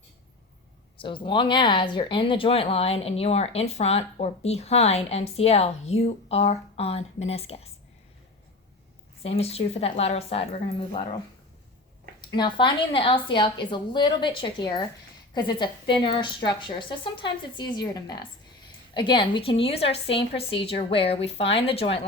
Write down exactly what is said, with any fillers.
So as long as you're in the joint line and you are in front or behind M C L, you are on meniscus. Same is true for that lateral side. We're going to move lateral. Now, finding the L C L is a little bit trickier because it's a thinner structure, so sometimes it's easier to miss. Again, we can use our same procedure where we find the joint